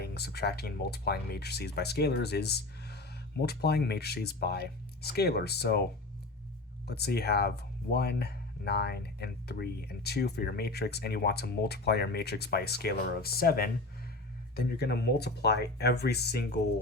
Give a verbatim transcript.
subtracting and multiplying matrices by scalars is multiplying matrices by scalars. So let's say you have one, nine, and three, and two for your matrix, and you want to multiply your matrix by a scalar of seven, then you're going to multiply every single